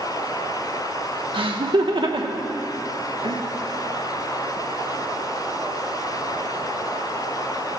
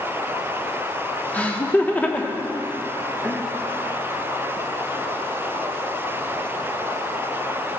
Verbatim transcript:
(no speech)